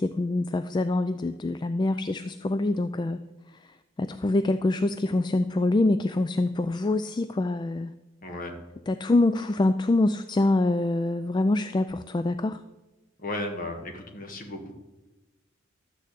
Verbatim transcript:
qui est enfin, vous avez envie de de la meilleure des choses pour lui, donc heu, bah, trouver quelque chose qui fonctionne pour lui, mais qui fonctionne pour vous aussi, quoi, heu. Ouais. Tu as tout mon cou enfin, tout mon soutien, heu, vraiment, je suis là pour toi, d'accord? Ouais, bah, écoute, merci beaucoup.